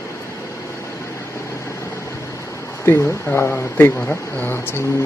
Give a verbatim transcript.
Tùy uh, tùy vào đó uh,